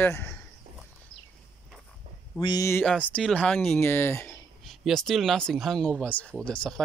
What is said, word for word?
Uh, we are still hanging, uh, we are still nursing hangovers for the safari.